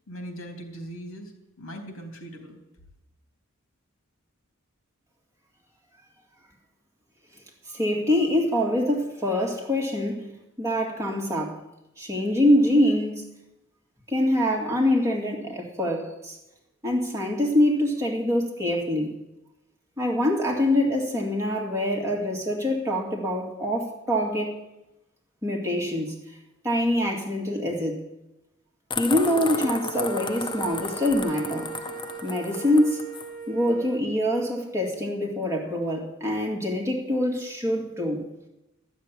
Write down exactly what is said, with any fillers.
Many genetic diseases might become treatable. Safety is always the first question that comes up. Changing genes can have unintended effects, and scientists need to study those carefully. I once attended a seminar where a researcher talked about off target mutations, tiny accidental exits. Even though the chances are very small, they still matter. Medicines go through years of testing before approval, and genetic tools should too.